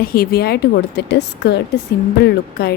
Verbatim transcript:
heavy ആയിട്ട് കൊടുത്തിട്ട് skirt simple ലുക്കായിട്ട്